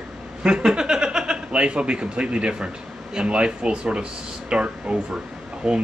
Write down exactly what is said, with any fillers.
Life will be completely different, yep. And life will sort of start over.